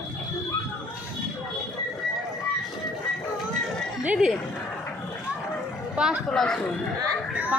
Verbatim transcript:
दीदी पाँच प्लस